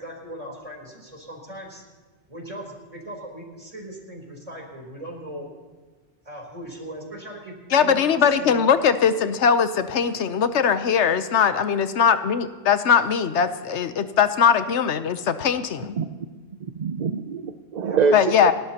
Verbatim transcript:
Exactly what I was trying to say. So sometimes we just, because of, we see these things recycled, we don't know uh, who is who, especially if... Yeah, but anybody can look at this and tell it's a painting. Look at her hair. It's not, I mean, it's not me. That's not me. That's, it, it's, that's not a human. It's a painting. But yeah.